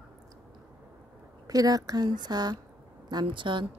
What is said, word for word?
피라칸사 남천